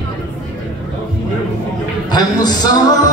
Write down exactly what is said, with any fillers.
And the sun